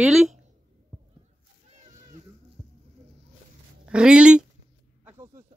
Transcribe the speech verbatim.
Really? Really?